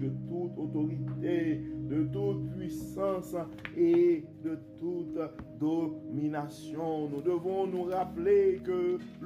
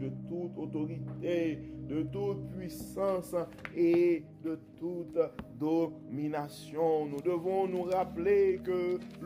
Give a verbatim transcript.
de toute autorité, de toute puissance et de toute domination. Nous devons nous rappeler que